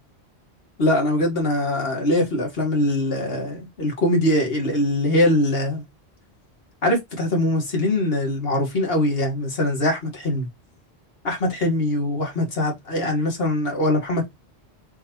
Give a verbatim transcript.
لا انا بجد انا ليا في الافلام ال- الكوميدي ال- اللي هي ال- عارف بتاعت الممثلين المعروفين قوي، يعني مثلا زي احمد حلمي. احمد حلمي واحمد سعد يعني مثلا، ولا محمد